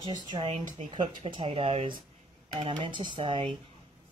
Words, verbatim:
Just drained the cooked potatoes, and I meant to say